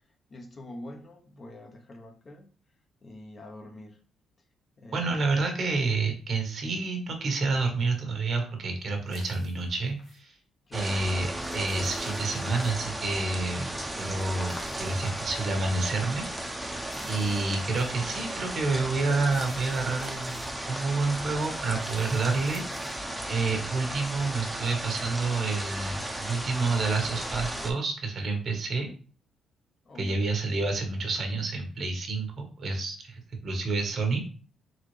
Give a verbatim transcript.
Ya estuvo bueno, voy a dejarlo acá y a dormir. Bueno, la Eh, verdad que, que en sí no quisiera dormir todavía porque quiero aprovechar mi noche. claro, Eh, es fin de semana, así que quiero, quiero si es posible amanecerme. Y creo que sí, creo que voy a, voy a agarrar un, un muy buen juego para poder darle. Eh, último, me estuve pasando el, el último de Last of Us dos que salió en P C, que ok, ya había salido hace muchos años en Play cinco, es, es exclusivo de Sony.